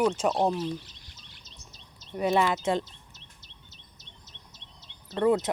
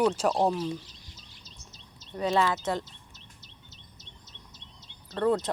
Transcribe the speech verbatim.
ลูกชะอมเวลาจะรูดชะ